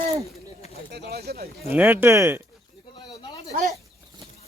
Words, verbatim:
নেটে